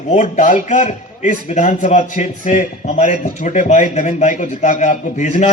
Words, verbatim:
vote डालकर इस विधानसभा क्षेत्र से हमारे छोटे भाई देवेंद्र भाई को जिताकर आपको भेजना